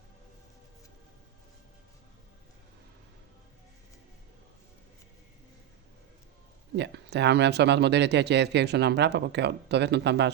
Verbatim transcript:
Ja, det här med som att modellen till att ge ett fjäng som han bra på, porque då vet något han bara